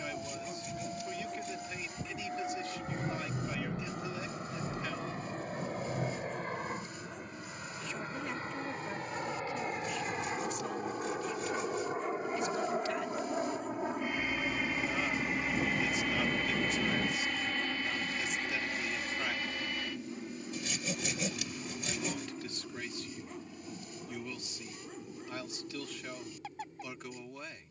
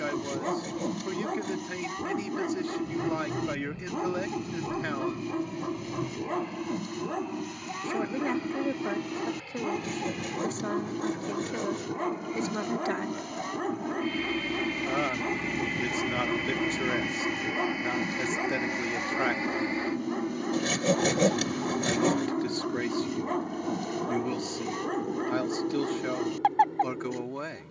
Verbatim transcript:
I was, for you can attain any position you like by your intellect and talent. Shortly after the birth of Kalush, the son of King Kalush, his mother died. Ah, it's not picturesque, not aesthetically attractive. I won't disgrace you. You will see. I'll still show, or go away.